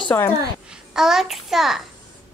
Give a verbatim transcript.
Storm. Alexa.